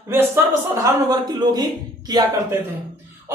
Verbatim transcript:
वे सर्वसाधारण वर्ग के लोग ही किया करते थे।